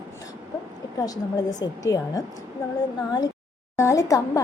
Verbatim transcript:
അപ്പം ഇപ്രാവശ്യം നമ്മളിത് സെറ്റ് ചെയ്യുകയാണ്. നമ്മൾ നാല് നാല് കമ്പ്